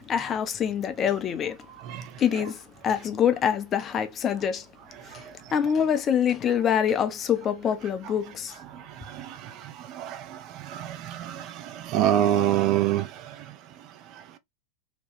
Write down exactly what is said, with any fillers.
I have seen that everywhere. It is as good as the hype suggests. I'm always a little wary of super popular books. Um,